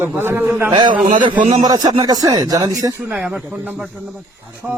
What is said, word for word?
ওনাদের phone number আছে আপনার কাছে? জানা দিচ্ছে? কিছু নাই, আমার ফোন নাম্বার টোন নাম্বার